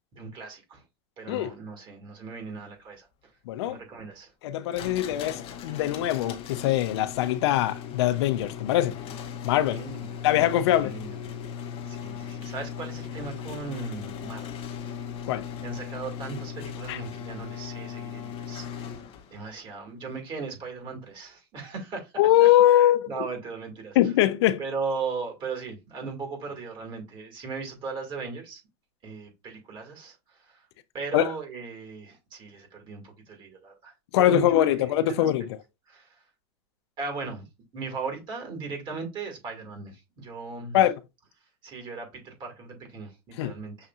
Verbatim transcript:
de un clásico, pero mm. no, no sé, no se me viene nada a la cabeza. Bueno, ¿qué recomiendas? ¿Qué te parece si te ves de nuevo, dice la saguita de Avengers? ¿Te parece? Marvel, la vieja confiable. Sí. ¿Sabes cuál es el tema con Marvel? ¿Cuál? Me han sacado tantas películas que ya no les sé seguir. Es demasiado. Yo me quedé en Spider-Man tres. Uh. No, mentiras, mentiras. Pero, pero sí, ando un poco perdido realmente. Sí me he visto todas las de Avengers, eh, peliculazas. Pero eh, sí, les he perdido un poquito el hilo, la verdad. ¿Cuál es tu favorita? ¿Cuál es tu favorita? Ah, bueno, mi favorita directamente es Spider-Man. Yo, Spider-Man. Sí, yo era Peter Parker de pequeño, literalmente.